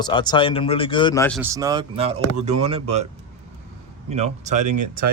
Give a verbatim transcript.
I tightened them really good, nice and snug, not overdoing it, but you know, tightening it tight.